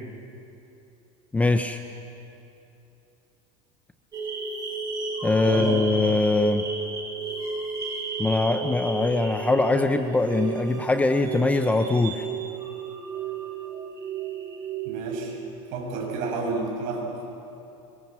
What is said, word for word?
ماشي. آه ما انا ما- يعني هحاول، عايز اجيب يعني اجيب حاجه ايه تميز على طول. ماشي، فكر كده، حاول تمخمخ.